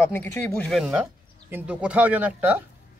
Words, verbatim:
আপনি কিছুই বুঝবেন না, কিন্তু কোথাও যেন একটা